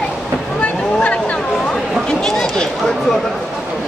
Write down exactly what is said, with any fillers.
こいつから来たの？